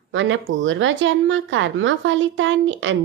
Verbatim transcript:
మన పూర్వజన్మ కర్మ ఫలితాన్ని